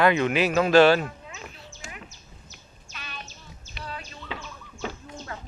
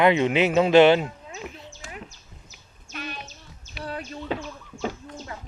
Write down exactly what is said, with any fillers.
ห้ามอยู่นิ่งต้องเดิน